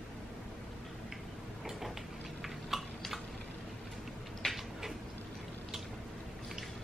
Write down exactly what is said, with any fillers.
(no speech)